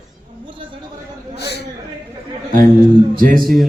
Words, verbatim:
And J C L